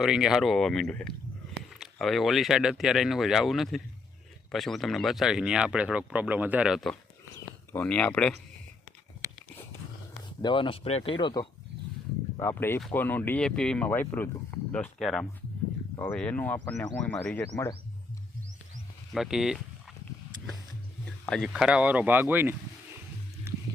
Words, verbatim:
Flooring સારું હોવા માંડ્યું છે. હવે ઓલી સાઈડ અત્યારે એને કોઈ જવું નથી, પછી હું તમને બતાવીશ. ત્યાં આપણે થોડોક પ્રોબ્લેમ વધારે હતો, તો ત્યાં આપણે દવાનો સ્પ્રે કર્યો હતો. આપણે ઇફકોનું ડીએપીમાં વાપર્યું હતું દસ ક્યારામાં. તો હવે એનું આપણને શું એમાં રિઝલ્ટ મળે. બાકી આજે ખરાવાળો ભાગ હોય ને